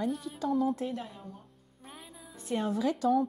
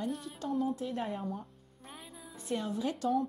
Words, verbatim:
Magnifique temple nantais derrière moi. C'est un vrai temple.